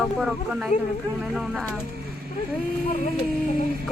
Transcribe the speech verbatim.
Borok ko na yun, puno na.